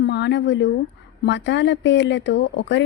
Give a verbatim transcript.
మానవులు మతాల పేర్లతో ఒకరి